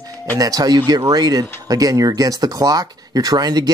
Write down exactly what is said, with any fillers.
And that's how you get rated. Again, you're against the clock. You're trying to get